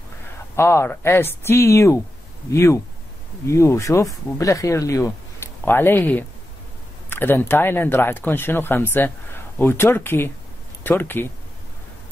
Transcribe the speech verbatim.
ار اس تي يو يو يو شوف وبالاخير اليو وعليه اذا تايلاند راح تكون شنو خمسة وتركي تركي